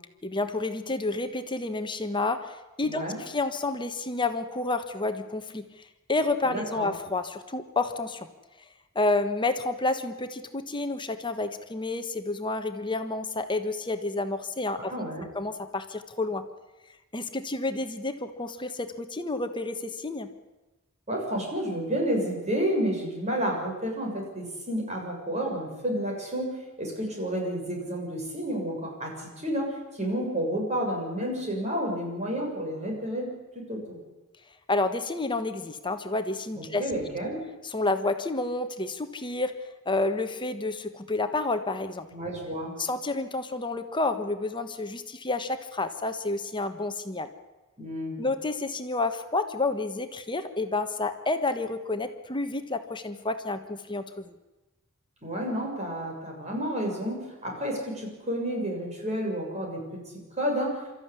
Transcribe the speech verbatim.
Eh bien, pour éviter de répéter les mêmes schémas, Ouais, identifiez ensemble les signes avant-coureurs, tu vois, du conflit et reparlez-en à d'accord. froid, surtout hors tension. Heu, mettre en place une petite routine où chacun va exprimer ses besoins régulièrement, ça aide aussi à désamorcer, hein, Ah avant que ça ouais. commence à partir trop loin. Est-ce que tu veux des idées pour construire cette routine ou repérer ces signes? Ouais, franchement, je veux bien les idées, mais j'ai du mal à repérer en fait les signes avant-coureurs dans le feu de l'action. Est-ce que tu aurais des exemples de signes ou encore attitudes hein, qui montrent qu'on repart dans le même schéma ou des moyens pour les repérer plus tôt? Alors des signes, il en existe, hein, tu vois? Des signes Ok, classiques lesquels? sont la voix qui monte, les soupirs, heu, le fait de se couper la parole, par exemple. Ouais, je vois. Sentir une tension dans le corps ou le besoin de se justifier à chaque phrase, ça, c'est aussi un bon signal. Hmm. Noter ces signaux à froid, tu vois? Ou les écrire et ben, ça aide à les reconnaître plus vite la prochaine fois qu'il y a un conflit entre vous. Ouais, non, tu as vraiment raison. Après, est-ce que tu connais des rituels ou encore des petits codes hein,